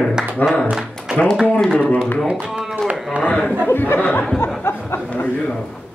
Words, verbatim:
Alright. Don't go anywhere, brother. Don't go nowhere. Alright. Alright. You know.